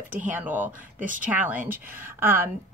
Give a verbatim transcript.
to handle this challenge. Um,